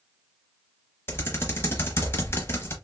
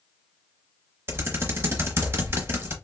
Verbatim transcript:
(no speech)